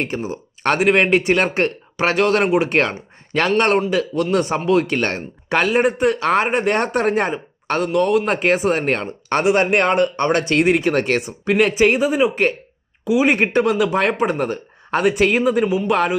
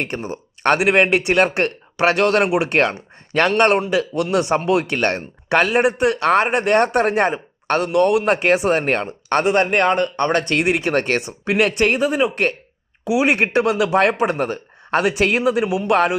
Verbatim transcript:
ിക്കുന്നത് അതിനുവേണ്ടി ചിലർക്ക് പ്രചോദനം കൊടുക്കുകയാണ്. ഞങ്ങളുണ്ട്, ഒന്നും സംഭവിക്കില്ല എന്ന്. കല്ലെടുത്ത് ആരുടെ ദേഹത്തെറിഞ്ഞാലും അത് നോവുന്ന കേസ് തന്നെയാണ്. അത് തന്നെയാണ് അവിടെ ചെയ്തിരിക്കുന്ന കേസും. പിന്നെ ചെയ്തതിനൊക്കെ കൂലി കിട്ടുമെന്ന് ഭയപ്പെടുന്നത് അത് ചെയ്യുന്നതിന് മുമ്പ് ആലോചിക്കും.